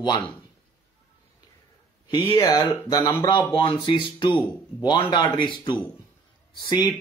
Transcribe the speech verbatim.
one. Here the number of bonds is two. Bond order is two. C